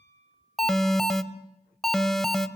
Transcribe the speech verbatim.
(no speech)